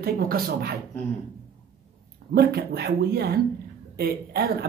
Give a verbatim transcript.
tay uu ka soo baxay marka waxa weeyaan aadan